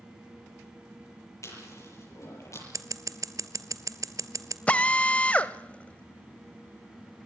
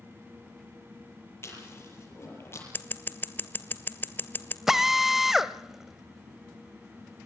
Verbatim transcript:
(no speech)